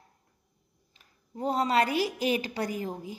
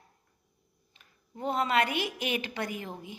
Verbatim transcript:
वो हमारी एट परी होगी।